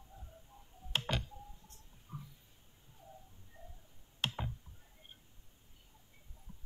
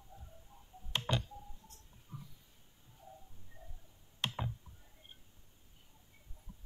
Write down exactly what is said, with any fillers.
(no speech)